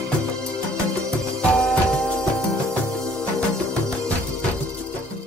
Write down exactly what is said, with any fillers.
(no speech)